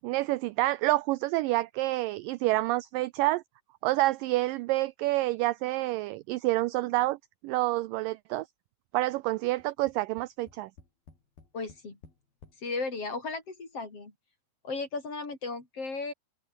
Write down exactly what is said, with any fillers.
necesitan, lo justo sería que hiciera más fechas. O sea, si él ve que ya se hicieron sold out los boletos para su concierto, pues saque más fechas. Pues sí, sí debería. Ojalá que sí salgan. Oye, Cassandra, me tengo que